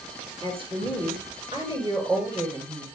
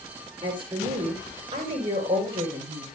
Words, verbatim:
That's the move. I'm a year older than him.